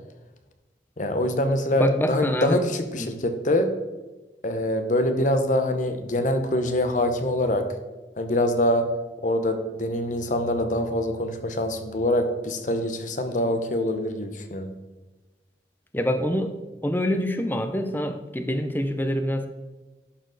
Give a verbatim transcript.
Yani o yüzden Bak mesela bak daha sana daha küçük bir Hı. şirkette e, böyle biraz daha hani genel projeye hakim olarak hani biraz daha orada deneyimli insanlarla daha fazla konuşma şansı bularak bir staj geçirsem daha okey olabilir gibi düşünüyorum. Ya bak onu onu öyle düşünme abi. Sana benim tecrübelerimden